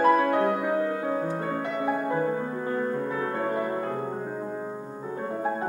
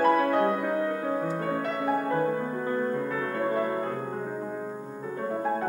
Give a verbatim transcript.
(no speech)